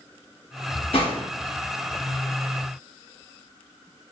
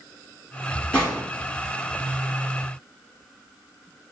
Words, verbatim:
(no speech)